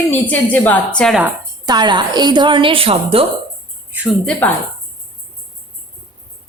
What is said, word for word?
নিচের যে বাচ্চারা তারা এই ধরনের শব্দ শুনতে পায়।